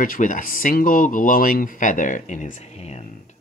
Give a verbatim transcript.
with a single glowing feather in his hand.